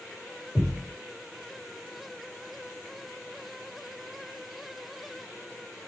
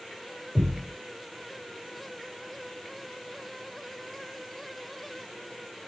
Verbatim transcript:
(no speech)